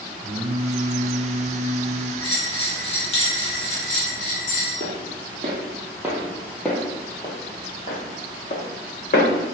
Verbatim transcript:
(no speech)